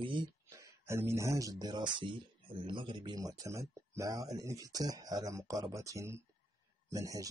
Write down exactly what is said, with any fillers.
المنهاج الدراسي المغربي معتمد مع الانفتاح على مقاربة منهجية